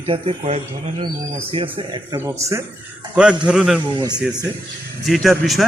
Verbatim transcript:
এটাতে কয়েক ধরনের মৌমাছি আছে, একটা বক্সে কয়েক ধরনের মৌমাছি আছে, যেটার বিষয়ে